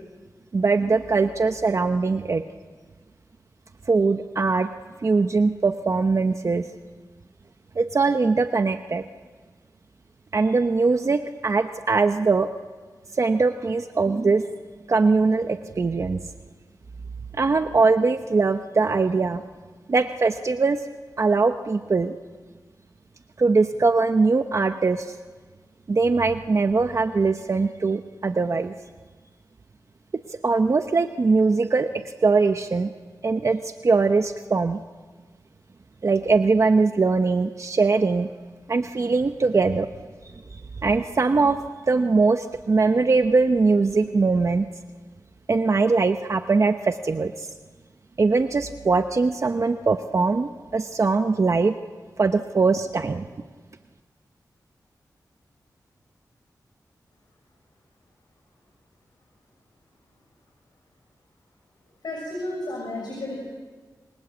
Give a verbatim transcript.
but the culture surrounding it: food, art, fusion performances. It's all interconnected, and the music acts as the centerpiece of this communal experience. I have always loved the idea that festivals allow people to discover new artists they might never have listened to otherwise. It's almost like musical exploration in its purest form, like everyone is learning, sharing, and feeling together. And some of the most memorable music moments in my life happened at festivals. Even just watching someone perform a song live for the first time. Festivals are magical